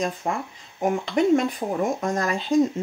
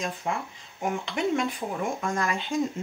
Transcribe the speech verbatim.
fois ومن قبل ما نفورو انا رايحين